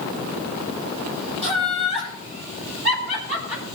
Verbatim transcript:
(no speech)